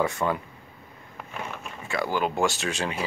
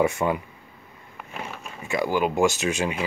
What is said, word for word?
lot of fun. Got little blisters in here.